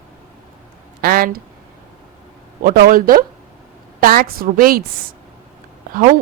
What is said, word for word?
And what are all the tax rates, how